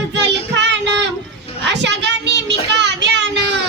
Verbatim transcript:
गझल खान अशा गाणी मी काव्यान